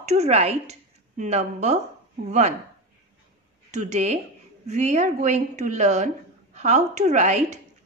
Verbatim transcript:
to write number one. Today we are going to learn how to write